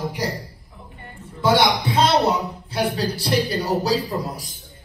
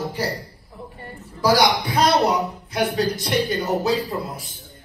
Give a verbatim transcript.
okay. Okay. But our power has been taken away from us.